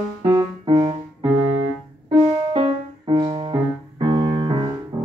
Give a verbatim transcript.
(no speech)